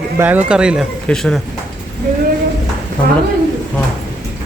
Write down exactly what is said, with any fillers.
ബാഗൊക്കെ അറിയില്ല കേശുവിന് നമ്മുടെ ആ